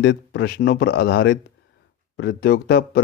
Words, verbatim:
प्रश्नों पर आधारित प्रतियोगिता